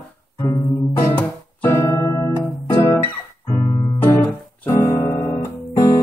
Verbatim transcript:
쿵짜락짜 쿵짜락짜